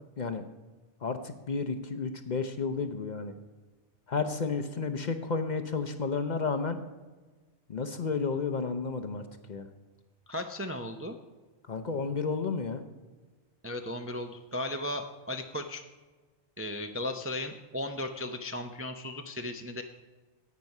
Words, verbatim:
Yani artık bir iki üç beş yıl değil bu yani. Her sene üstüne bir şey koymaya çalışmalarına rağmen nasıl böyle oluyor ben anlamadım artık ya. Kaç sene oldu? Kanka on bir oldu mu ya? Evet, on bir oldu. Galiba Ali Koç e, Galatasaray'ın on dört yıllık şampiyonsuzluk serisini de